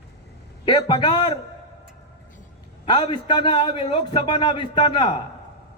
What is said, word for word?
એ પગાર આ વિસ્તારના આ લોકસભાના વિસ્તારના